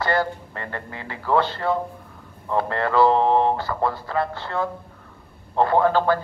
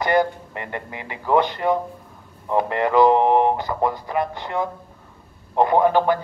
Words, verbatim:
budget, may nagninegosyo, o merong sa construction, o kung ano man